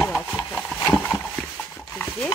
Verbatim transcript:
пятнадцать. Здесь